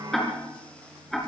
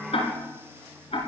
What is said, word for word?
(no speech)